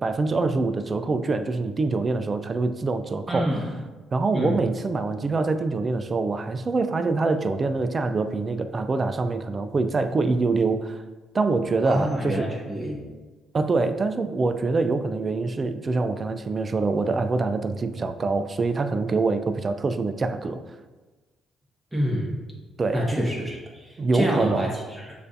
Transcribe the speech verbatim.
百分之二十五的折扣券，就是你订酒店的时候，它就会自动折扣。嗯、然后我每次买完机票在订酒店的时候，我还是会发现它的酒店那个价格比那个 Agoda 上面可能会再贵一丢丢。但我觉得就是。啊，对，但是我觉得有可能原因是，就像我刚才前面说的，我的 Agoda 的等级比较高，所以它可能给我一个比较特殊的价格。嗯，对，那确实是有可能。